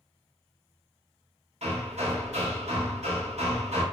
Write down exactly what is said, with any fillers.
(no speech)